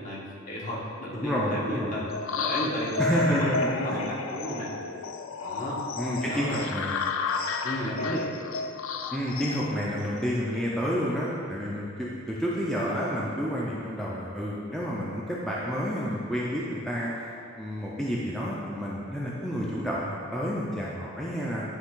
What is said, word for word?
Là nghệ thuật, mình cũng Đúng đi rồi. làm với người ta để người ta đi thực hành cái cái bài này, đúng hông nè? Đó. Ừm, cái chiến thuật này Ừm, bạn nói đi. ừm, chiến thuật này lần đầu tiên mình nghe tới luôn đó, tại vì mình chưa từ trước tới giờ á là mình cứ quan niệm trong đầu là, ừ, nếu mà mình muốn kết bạn mới hay là mình quen biết người ta, ừm, một cái dịp gì đó thì mình nên là cái người chủ động tới mình chào hỏi hay là